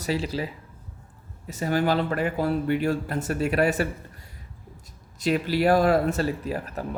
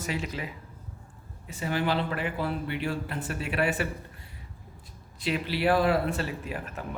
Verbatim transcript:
सही लिख ले, इससे हमें मालूम पड़ेगा कौन वीडियो ढंग से देख रहा है। सिर्फ चेप लिया और आंसर लिख दिया, ख़त्म।